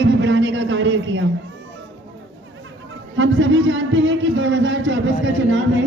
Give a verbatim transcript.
भी बढ़ाने का कार्य किया। हम सभी जानते हैं कि दो हज़ार चौबीस का चुनाव है।